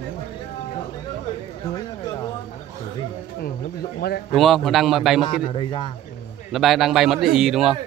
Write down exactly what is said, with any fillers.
Ừ, nó bị rụng mất đấy. Đúng không? Nó đang bay mất cái nó bay đang bay mất địa ý đúng không?